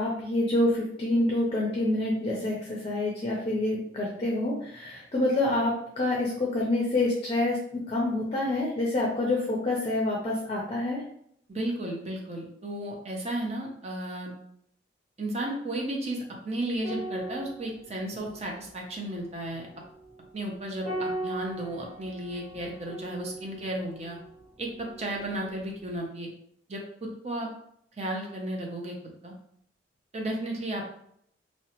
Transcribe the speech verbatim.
आप ये जो फ़िफ़्टीन टू ट्वेंटी मिनट जैसे एक्सरसाइज या फिर ये करते हो, तो मतलब आपका इसको करने से स्ट्रेस कम होता है? जैसे आपका जो फ़ोकस है वापस आता है? बिल्कुल, बिल्कुल। तो ऐसा है ना अ, इंसान कोई भी चीज़ अपने लिए जब करता है उसको एक सेंस ऑफ सैटिस्फैक्शन मिलता है। अप अपने ऊपर जब आप ध्यान दो, अपने लिए केयर करो, चाहे वो स्किन केयर हो गया, एक कप चाय बनाकर भी क्यों ना पिए। जब खुद को आप ख़्याल करने लगोगे खुद का, तो डेफ़िनिटली आप